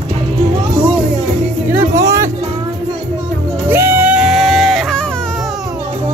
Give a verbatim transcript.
Get it, boy!